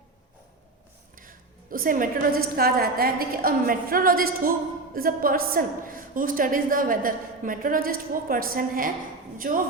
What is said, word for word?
उसे मेट्रोलॉजिस्ट कहा जाता है। देखिए, अ metrologist who is a person who studies the weather. Metrologist वो पर्सन है जो